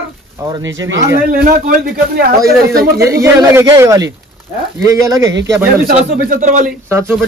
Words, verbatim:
और नीचे भी है लेना, कोई दिक्कत नहीं। ये ये अलग है क्या? ये वाली ये ये अलग है क्या? सात सौ पचहत्तर वाली सात सौ